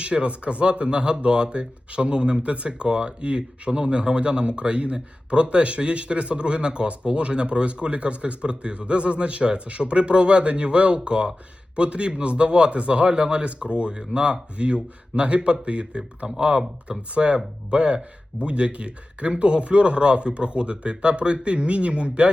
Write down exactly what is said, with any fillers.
Ще раз сказати, нагадати шановним ТЦК і шановним громадянам України про те, що є чотириста другий наказ положення про військово-лікарську експертизу, де зазначається, що при проведенні ВЛК потрібно здавати загальний аналіз крові на ВІЛ, на гепатити, там А, там С, Б, будь-які. Крім того, флюорографію проходити та пройти мінімум п'ять